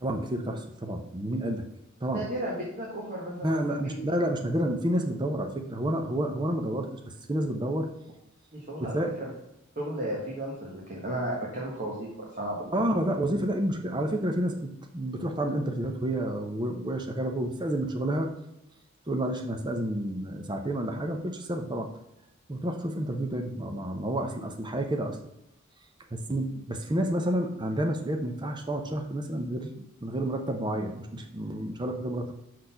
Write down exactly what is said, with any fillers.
طبعا كتير تحصل طبعا، مين قال لك؟ طبعا نادرا بتلاقي اوفر مثلا. لا لا مش لا لا مش نادرا، في ناس بتدور على فكره. هو انا هو هو انا ما دورتش، بس في ناس بتدور. في شغل على فكره، شغل فريلانسر، لكن انا بتكلم كوظيفه صعبه. اه لا وظيفه، لا ايه المشكله؟ على فكره في ناس بتروح تعمل انترفيوهات وهي وهي شغاله جوه، بتستاذن من شغلها، تقول معلش انا هستاذن ساعتين ولا حاجه، ما بتقولش السبب طبعا، وتروح تشوف انترفيو تاني. ما هو اصل اصل الحياه كده اصلا. بس بس في ناس مثلا عندها مسؤوليات، ما ينفعش تقعد شهر مثلا من غير من غير مرتب معين، مش مش مش هقول لك من غير مرتب،